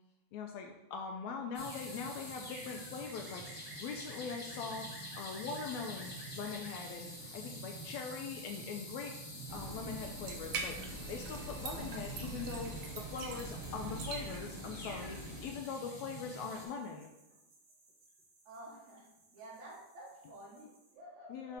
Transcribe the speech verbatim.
You know, it's like, um, wow, now they now they have different flavors. Like recently, I saw uh, watermelon lemonhead and I think like cherry and, and grape uh, lemonhead flavors. But they still put lemonhead even though the flowers um the flavors. I'm sorry, even though the flavors aren't lemon. Oh, yeah, that's that's funny. Yeah.